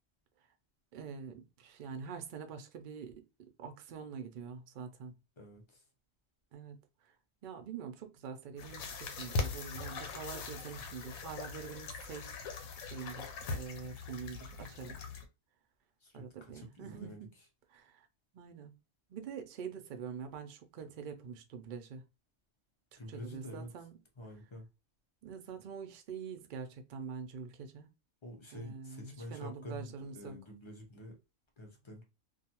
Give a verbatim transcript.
Ee, Yani her sene başka bir aksiyonla gidiyor zaten. Evet. Evet. Ya bilmiyorum, çok güzel seri, benim kesinlikle böyle yani defalarca izlemişimdir. Hala böyle benim safe şeyimdir, e, filmimdir, açarım Sürekli arada bir. kaçıp izlemelik. Aynen. Bir de şeyi de seviyorum ya, bence çok kaliteli yapılmış dublajı. Türkçe Dublajı dublajı da evet. zaten. Harika. e, Zaten o işte iyiyiz gerçekten bence ülkece. O Ee, şey Hiç Seçmen fena Şapka'nın dublajlarımız e, yok. dublajı bile gerçekten